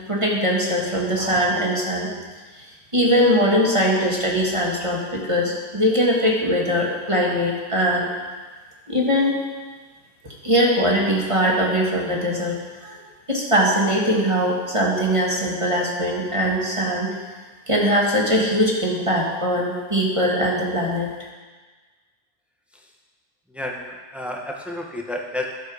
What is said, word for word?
protect themselves from the sand and sun. Even modern scientists study sandstorms because they can affect weather, climate, and even air quality far away from the desert. It's fascinating how something as simple as wind and sand can have such a huge impact on people and the planet. Yeah, uh, absolutely. That that